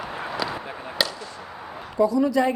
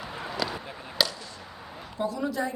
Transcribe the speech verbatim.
কখনো জায়গা